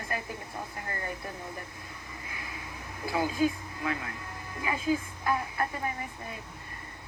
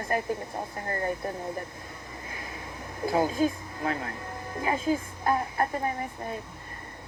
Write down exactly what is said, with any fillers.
I think it's also her right to know that so, she's... Maymay. Yeah, she's... Uh, Ate Maymay is like...